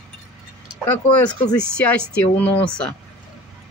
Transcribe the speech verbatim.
Какое, сказать, счастье у носа.